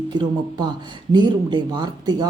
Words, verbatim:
இருக்கிறோம் அப்பா. நீர் உம்முடைய வார்த்தையா